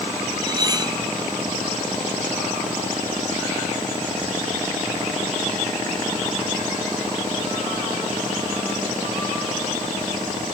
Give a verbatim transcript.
(no speech)